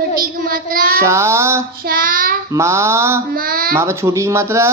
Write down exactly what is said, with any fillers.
छोटी की मात्रा शा, शा, माँ, माँ पे छोटी की मात्रा